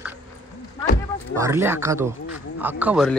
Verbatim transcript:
भरले अख्खा तो अख्खा भरले.